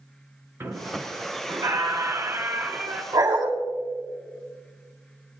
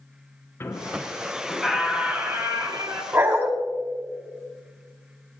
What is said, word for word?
(no speech)